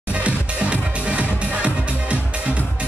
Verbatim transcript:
(no speech)